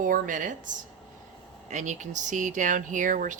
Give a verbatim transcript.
four minutes. And you can see down here we're